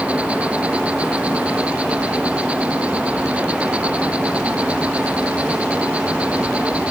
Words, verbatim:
(no speech)